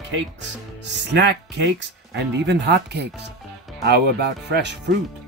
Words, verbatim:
cakes, snack cakes, and even hot cakes. How about fresh fruit